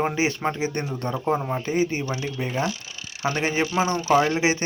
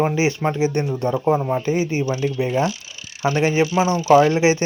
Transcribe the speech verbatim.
ఇటువంటి స్మార్ట్ కి అయితే దొరకవు అనమాట ఈ బండికి బేగా. అందుకని చెప్పి మనం కాయిల్కి అయితే